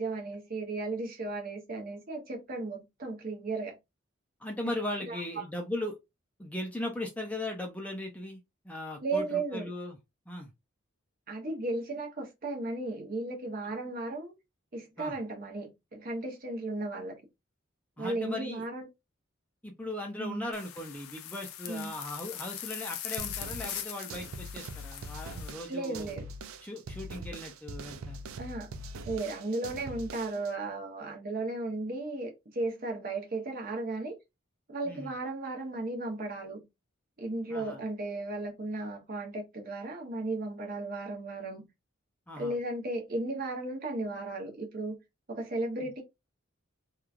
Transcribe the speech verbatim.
నిజం అనేసి, reality show అనేసి, అనేసి చెప్పాడు మొత్తం క్లియర్‌గా. అంటే మరి వాళ్ళకి డబ్బులు గెలిచినప్పుడు ఇస్తారు గదా! డబ్బులనేటివి. ఆహ్, లేదు. కోటి లేదు. రూపాయలు ఆ! అది గెలిచినాక ఒస్తాయి మనీ. వీళ్ళకి వారం, వారం ఆ! ఇస్తారంట మనీ. కంటెస్టెంట్లున్న వాళ్ళకి. అంటే వాళ్ళెన్ని మరి వారాలు ఇప్పుడు అందులో హ్మ్. ఉన్నారనుకోండి. 'బిగ్ బాస్' హ్మ్. ఆహ్, హౌ హౌస్‌లోనే అక్కడే ఉంటారా? లేపోతే వాళ్ళు బయటకొచ్చేస్తారా? ఆహ్, రోజు లేదు. లేదు. షూ షూటింగ్‌కెళ్ళినట్టు వెళ్తారా? అహా! లేదు. అందులోనే ఉంటారు. ఆహ్, అందులోనే ఉండి చేస్తారు. బయటికైతే రారు గానీ, వాళ్ళకి హుహు. వారం, వారం మనీ పంపడాలు. ఇంట్లో ఆహా! అంటే వాళ్ళకున్న కాంటాక్ట్ ద్వారా మనీ పంపడాలు వారం, వారం. ఆహా! లేదంటే ఎన్ని వారాలుంటే అన్ని వారాలు. ఇప్పుడు ఒక సెలబ్రిటీ